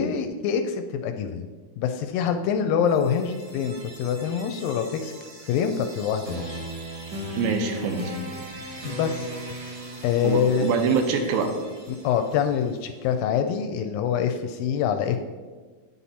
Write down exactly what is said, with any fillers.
اي اكس بتبقى جيفن، بس في حالتين اللي هو لو هنج فريم فبتبقى اتنين ونص، ولو فيكس فريم فبتبقى واحد ونص. ماشي فهمت. بس آه وبعدين بتشيك بقى اه بتعمل التشيكات عادي اللي هو اف سي على اف